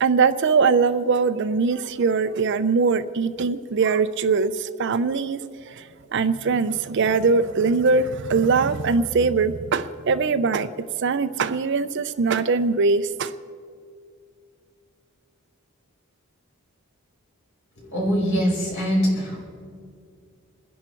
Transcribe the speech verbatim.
And that's how I love about the meals here. They are more eating, they are rituals. Families and friends gather, linger, laugh, and savor every bite. It's an experience, not a race. Oh, yes, and